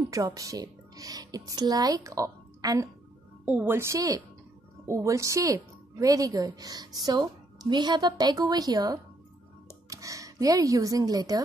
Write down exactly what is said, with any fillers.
drop shape. It's like an oval shape. Oval shape. Very good. So we have a peg over here. We are using glitter.